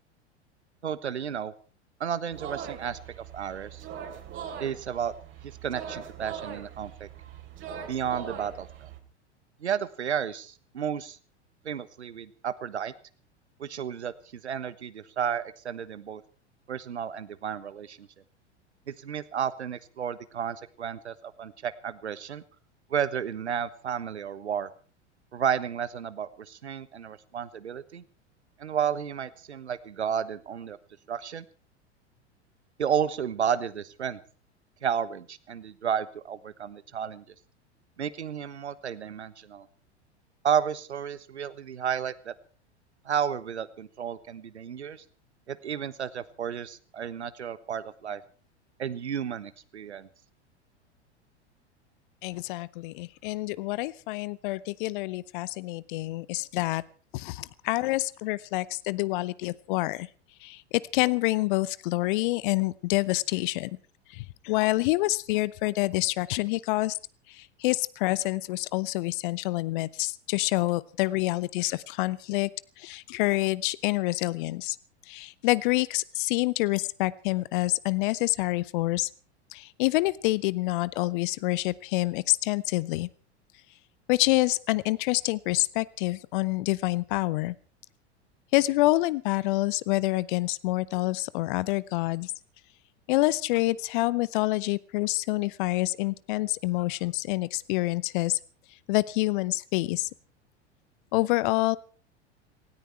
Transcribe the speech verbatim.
Totally, you know. Another interesting aspect of Ares is about his connection to passion in the conflict beyond the battlefield. He had affairs, most famously with Aphrodite, which shows that his energy desire extended in both personal and divine relationships. His myths often explore the consequences of unchecked aggression, whether in love, family, or war, providing lessons about restraint and responsibility. And while he might seem like a god and only of destruction, he also embodies the strength, courage, and the drive to overcome the challenges, making him multidimensional. Our stories really highlight that power without control can be dangerous, yet even such a forces are a natural part of life and human experience. Exactly. And what I find particularly fascinating is that Ares reflects the duality of war. It can bring both glory and devastation. While he was feared for the destruction he caused, his presence was also essential in myths to show the realities of conflict, courage, and resilience. The Greeks seemed to respect him as a necessary force, even if they did not always worship him extensively, which is an interesting perspective on divine power. His role in battles, whether against mortals or other gods, illustrates how mythology personifies intense emotions and experiences that humans face. Overall,